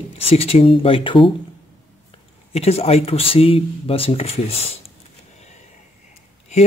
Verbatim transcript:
sixteen by two. It is I two C bus interface.